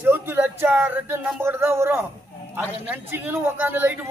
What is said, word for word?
செவுத்து லட்சம் ரெண்டு நம்ம கிட்ட தான் வரும். அதை நினைச்சிங்கன்னு உட்காந்து லைட்டு